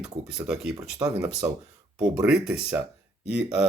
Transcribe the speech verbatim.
Після того, як її прочитав, він написав «побритися» і